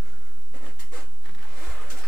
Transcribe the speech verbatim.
(no speech)